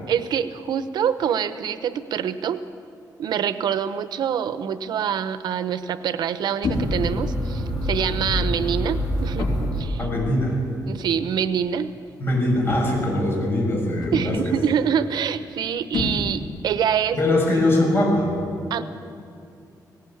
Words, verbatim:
Es que justo como describiste a tu perrito, me recordó mucho, mucho a, a nuestra perra, es la única que tenemos. Se llama Menina. ¿A Menina? Sí, Menina. Menina, ah, sí, como los meninas de Velázquez. Sí, y ella es... Velázquez, yo soy guapo. Ah,